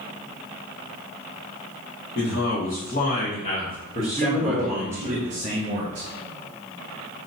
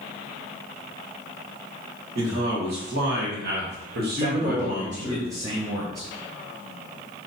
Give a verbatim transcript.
Ilha was flying at pursued by the monster. Repeated the same words.